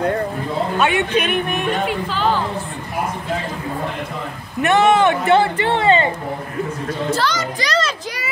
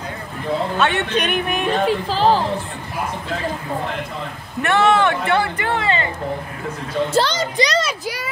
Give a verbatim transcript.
Are you kidding me? What if he falls? No, don't do it! Don't do it, Jerry!